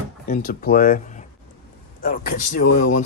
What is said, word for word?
into play. That'll catch the oil once